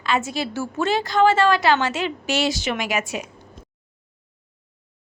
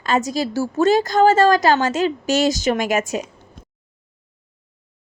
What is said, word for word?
আজকের দুপুরের খাওয়া দাওয়াটা আমাদের বেশ জমে গেছে।